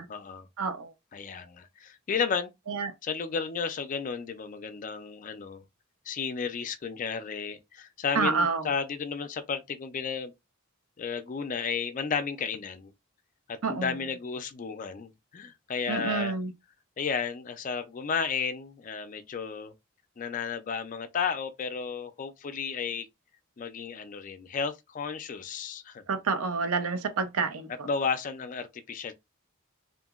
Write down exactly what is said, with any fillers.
Oo, Oo. kaya nga. Kayo naman, Kaya sa lugar niyo sa gano'n 'di ba magandang ano, sceneries kunyari. Sa'min oo, sa dito naman sa parte kong pina Laguna ay mandaming kainan at ang daming oo. nag-uusbugan. Kaya Mm, ayan, ang sarap kumain, ah, medyo nananaba ang mga tao pero hopefully ay maging ano rin, health conscious totoo lalo na sa pagkain at po. bawasan ang artipisyal